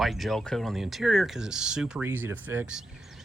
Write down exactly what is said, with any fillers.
white gel coat on the interior because it's super easy to fix.